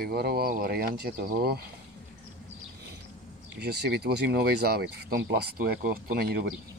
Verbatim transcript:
Vyvaroval variantě toho, že si vytvořím nový závit. V tom plastu jako to není dobrý.